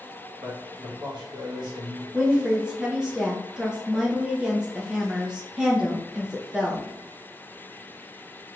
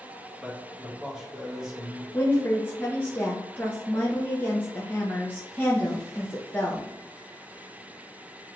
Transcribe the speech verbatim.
Winifred's heavy staff thrust mightily against the hammer's handle as it fell.